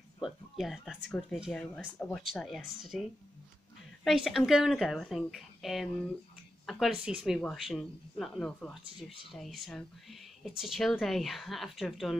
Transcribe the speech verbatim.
But yeah, that's a good video. I watched that yesterday. Right, I'm going to go, I think. Um, I've got to cease me washing. Not an awful lot to do today, so it's a chill day after I've done